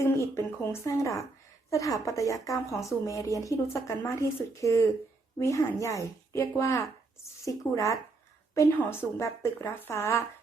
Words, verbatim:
ซึ่งมีอิฐเป็นโครงสร้างหลักสถาปัตยกรรมของซูเมเรียนที่รู้จักกันมากที่สุดคือวิหารใหญ่เรียกว่าซิกูรัตเป็นหอสูงแบบตึกระฟ้า